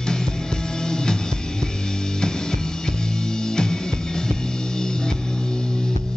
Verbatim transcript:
(no speech)